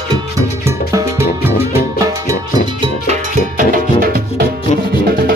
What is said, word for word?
(no speech)